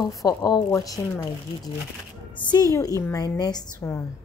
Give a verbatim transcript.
For all watching my video. See you in my next one.